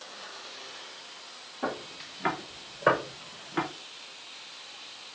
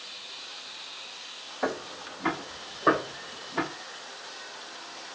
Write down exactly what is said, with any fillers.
(no speech)